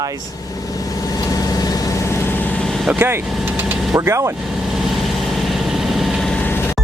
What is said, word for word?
Guys. Okay, we're going.